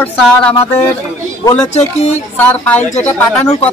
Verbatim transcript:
sir আমাদের বলেছে কি স্যার ফাইল যেটা পাঠানোর কথা